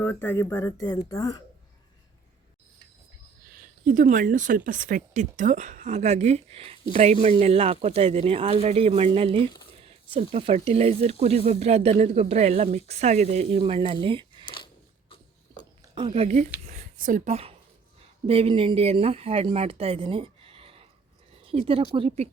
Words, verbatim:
ಗ್ರೋತಾಗಿ ಬರುತ್ತೆ ಅಂತ. ಇದು ಮಣ್ಣು ಸ್ವಲ್ಪ ಸ್ವೆಟ್ ಇತ್ತು, ಹಾಗಾಗಿ ಡ್ರೈ ಮಣ್ಣೆಲ್ಲ ಹಾಕೋತಾ ಇದ್ದೀನಿ. ಆಲ್ರೆಡಿ ಈ ಮಣ್ಣಲ್ಲಿ ಸ್ವಲ್ಪ ಫರ್ಟಿಲೈಸರ್, ಕುರಿ ಗೊಬ್ಬರ, ದನದ ಗೊಬ್ಬರ ಎಲ್ಲ ಮಿಕ್ಸ್ ಆಗಿದೆ ಈ ಮಣ್ಣಲ್ಲಿ. ಹಾಗಾಗಿ ಸ್ವಲ್ಪ ಬೇವಿನ ಹಿಂಡಿಯನ್ನು ಆ್ಯಡ್ ಮಾಡ್ತಾಯಿದ್ದೀನಿ. ಈ ಥರ ಕುರಿ ಪಿಕ್